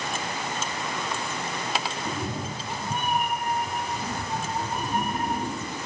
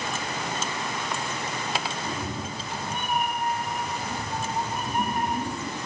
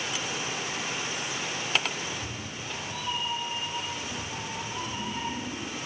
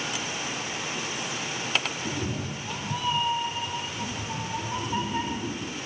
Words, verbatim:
(no speech)